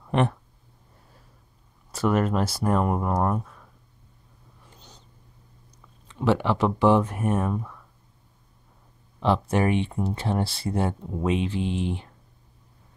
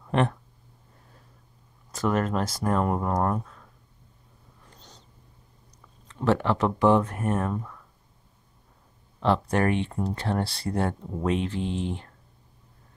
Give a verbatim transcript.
Huh. So there's my snail moving along. But up above him, up there, you can kind of see that wavy